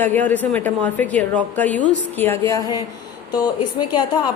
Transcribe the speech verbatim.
गया और इसमें मेटामॉर्फिक रॉक का यूज़ किया गया है। तो इसमें क्या था,